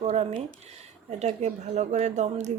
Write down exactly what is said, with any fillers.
পর আমি এটাকে ভালো করে দম দিব।